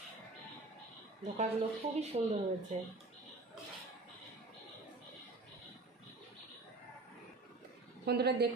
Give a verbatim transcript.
ধোকাগুলো খুবই সুন্দর হয়েছে। বন্ধুরা দেখুন